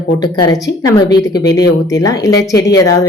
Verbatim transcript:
போட்டு கரைச்சி நம்ம வீட்டுக்கு வெளியே ஊற்றிடலாம். இல்லை செடி ஏதாவது